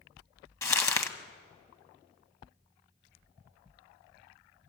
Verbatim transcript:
(no speech)